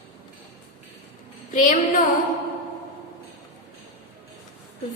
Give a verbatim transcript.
પ્રેમનો